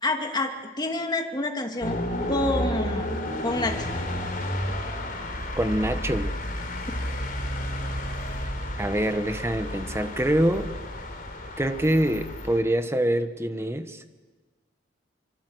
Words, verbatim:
Ah, ah, tiene una, una canción con, con Nacho. Con Nacho. A ver, déjame pensar. Creo, creo que podría saber quién es.